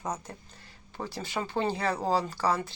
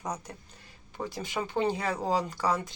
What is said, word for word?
Потім шампунь Gel One Country